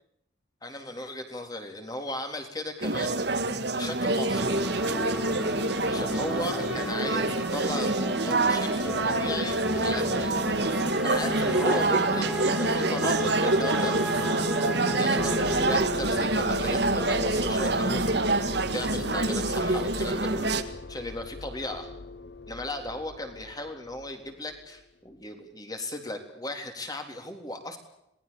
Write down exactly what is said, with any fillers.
انا من وجهة نظري ان هو عمل كده كمان بشكل مخصوص، عشان هو كان عايز يطلع الطبيعي على اساس عارف ان هو ممكن يعمل تناقض في الدولة، بس تعمل حاجة للصحة عشان يبقى في طبيعة. انما لا، ده هو كان بيحاول ان هو يجيب لك ويجسد لك واحد شعبي هو اصلا